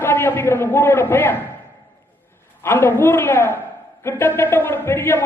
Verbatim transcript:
அப்படிங்கிற ஊரோட பெயர். அந்த ஊர்ல கிட்டத்தட்ட ஒரு பெரிய